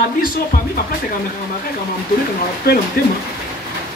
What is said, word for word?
Abiso parmi papa te kama kama kama mtoni kama pela mtema